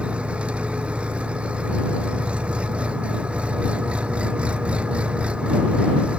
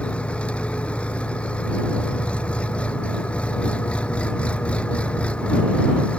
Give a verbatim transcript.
(no speech)